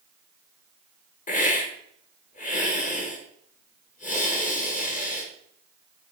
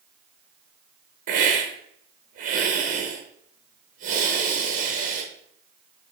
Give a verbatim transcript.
(no speech)